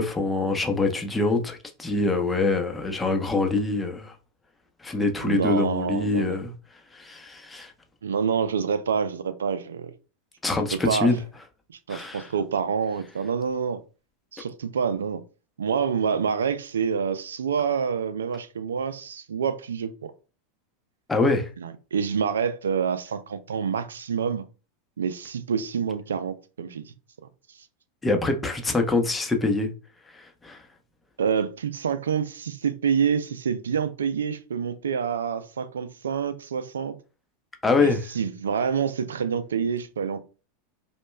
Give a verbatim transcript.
en chambre étudiante qui dit euh, ouais, euh, j'ai un grand lit, euh, venez tous les deux dans mon Non, lit. euh. non, non, non, j'oserais pas, j'oserais pas, je, Tu seras je un petit peux peu pas, timide. je raconterai aux parents, et cetera. Non, non, non, non, surtout pas, non. Non. Moi, ma, ma règle, c'est euh, soit euh, même âge que moi, soit plus vieux que moi. Ah ouais, Ouais. Et je m'arrête euh, à cinquante ans maximum, mais si possible, moins de quarante, comme j'ai dit. Voilà. et après plus de cinquante si c'est payé. Euh, plus de cinquante, si c'est payé, si c'est bien payé, je peux monter à cinquante-cinq, soixante. Ah Et ouais, si vraiment c'est très bien payé, je peux aller en